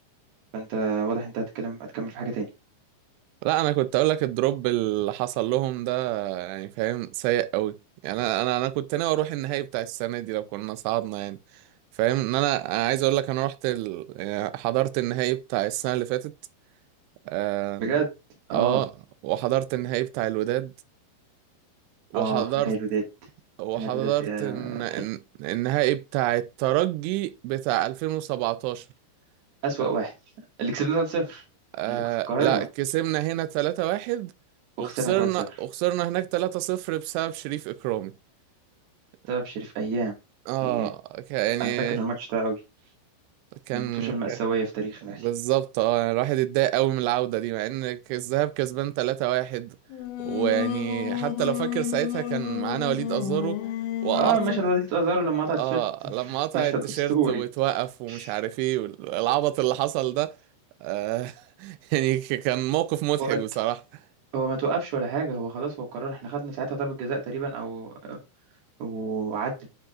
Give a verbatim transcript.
انت واضح انت هتتكلم هتكمل في حاجة تاني. لا انا كنت اقول لك الدروب اللي حصل لهم ده، يعني فاهم سيء قوي. يعني انا انا انا كنت ناوي اروح النهائي بتاع السنه دي لو كنا صعدنا يعني. فاهم ان انا أنا عايز اقول لك انا رحت ال... يعني حضرت النهائي بتاع السنه اللي فاتت. اه. بجد؟ اه. آه، وحضرت النهائي بتاع الوداد. اه، نهائي وحضرت الوداد. نهائي الوداد وحضرت الن... يا الن- النهائي بتاع الترجي بتاع ألفين وسبعتاشر. أسوأ واحد. اللي كسبنا ثلاثة صفر في آه لا، القاهرة. كسبنا هنا ثلاثة واحد. وخسرنا وخسرنا ثلاثة صفر وخسرنا هناك ثلاثة صفر بسبب شريف إكرامي. بسبب شريف. أيام. أيام. اه ك- أنا فاكر يعني الماتش ده أوي. من الماتشات كان المأساوية في تاريخ الأهلي. بالظبط. اه يعني الواحد اتضايق قوي من العودة دي مع ان الذهاب كسبان ثلاثة واحد. ويعني حتى لو فاكر ساعتها كان معانا وليد أزارو اه، وقط. المشهد ده اتأثر لما قطع التيشيرت. اه لما قطع مشهد التيشيرت أسطوري. واتوقف ومش عارف ايه والعبط اللي حصل ده. آه يعني ك- كان موقف هو مضحك ما بصراحة. هو ما توقفش ولا حاجة. هو خلاص، هو قرر. احنا خدنا ساعتها ضربة جزاء تقريبا، أو وعدت